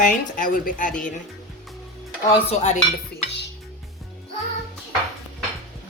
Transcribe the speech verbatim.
I will be adding, also adding the fish.